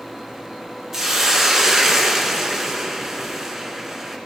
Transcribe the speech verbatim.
(no speech)